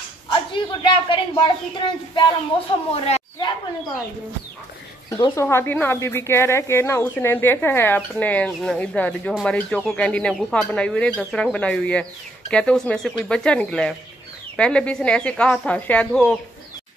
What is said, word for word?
अच्छी को ट्रैप करेंगे बड़ा इतना प्यारा मौसम हो रहा है ट्रैप निकाल दोस्तों। हाथी ना अभी भी कह रहे हैं कि ना उसने देखा है अपने इधर जो हमारी चोको कैंडी ने गुफा बनाई हुई है दसरंग बनाई हुई है कहते उसमें से कोई बच्चा निकला है। पहले भी इसने ऐसे कहा था शायद हो